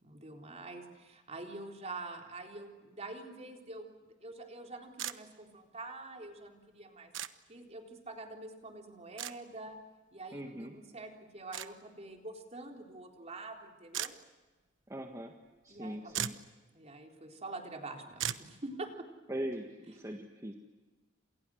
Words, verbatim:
não deu mais. Aí eu já, aí eu, daí em vez de eu, eu já, eu já não queria mais confrontar, eu já não queria mais, eu quis pagar da mesma, com a mesma moeda, e aí uhum. não deu muito certo, porque eu, aí eu acabei gostando do outro lado, entendeu? Uhum. Sim, e, aí, sim. e aí foi só ladeira abaixo. Ei, isso é difícil.